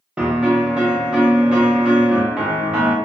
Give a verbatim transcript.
(no speech)